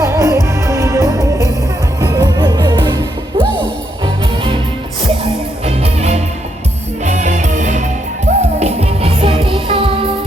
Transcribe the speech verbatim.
คุยด้วย